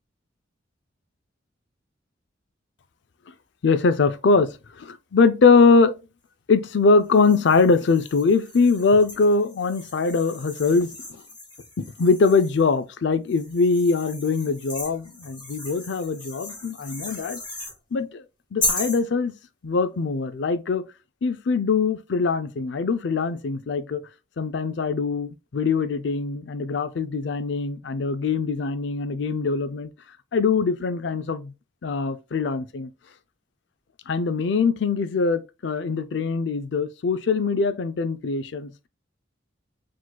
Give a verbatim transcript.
Yes, yes, of course. But uh, it's work on side hustles too. If we work uh, on side uh, hustles with our jobs, like if we are doing a job and we both have a job, I know that, but the side hustles work more. Like uh, if we do freelancing, I do freelancings. Like uh, sometimes I do video editing and graphic designing and uh, game designing and uh, game development. I do different kinds of uh, freelancing. And the main thing is uh, uh, in the trend is the social media content creations.